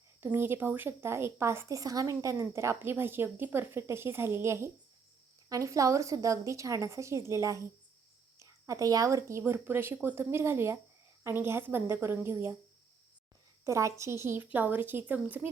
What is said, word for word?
तुम्ही इथे पाहू शकता एक पाच ते सहा मिनटानंतर आपली भाजी अगदी परफेक्ट अशी झालेली आहे आणि फ्लावरसुद्धा अगदी छान असा शिजलेला आहे. आता यावरती भरपूर अशी कोथिंबीर घालूया आणि गॅस बंद करून घेऊया. तर आजची ही फ्लावरची चमचमीत